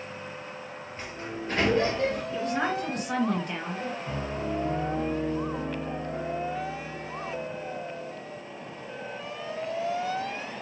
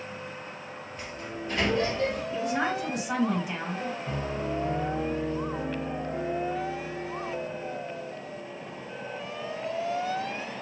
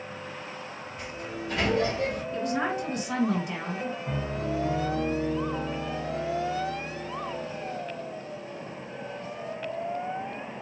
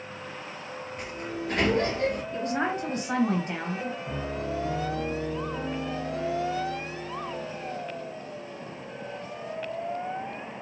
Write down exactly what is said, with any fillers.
It was not until the sun went down